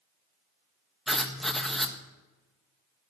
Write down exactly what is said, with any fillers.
(no speech)